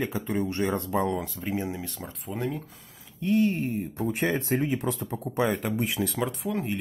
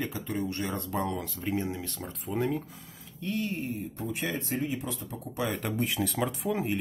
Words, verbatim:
который уже разбалован современными смартфонами. И получается, люди просто покупают обычный смартфон или